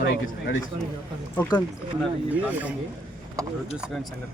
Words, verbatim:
okay చూసుకునే సంగతి